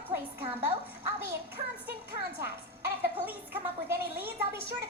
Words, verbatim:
Place combo. I'll be in constant contact. And if the police come up with any leads, I'll be sure to